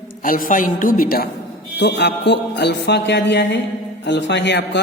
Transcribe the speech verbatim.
Alpha into beta. तो आपको alpha क्या दिया है, अल्फा है आपका